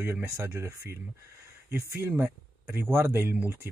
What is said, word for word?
io il messaggio del film. Il film riguarda il multiverso.